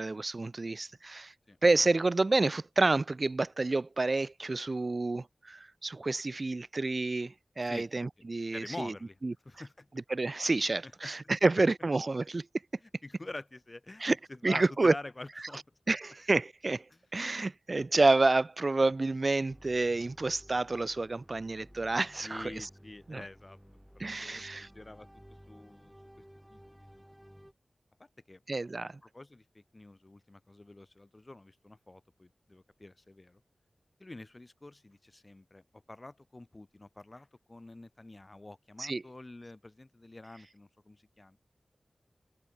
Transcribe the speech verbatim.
da questo punto di vista. Sì. Beh, se ricordo bene fu Trump che battagliò parecchio su su questi filtri, ehm, Sì, ai tempi sì, per di sì, di rimuoverli. Twitter. D per sì, certo, per rimuoverli. Figurati se se va a Figura tutelare qualcosa. E già va probabilmente impostato la sua campagna elettorale su Sì, questo, sì, no? eh, esatto. Probabilmente girava tutto su su questi filtri. A parte che, a Esatto. proposito di fake news, ultima cosa veloce, l'altro giorno ho visto una foto, poi devo capire se è vero, che lui nei suoi discorsi dice sempre: "Ho parlato con Putin, ho parlato con Netanyahu, ho Sì. chiamato il presidente dell'Iran", che non so come si chiami.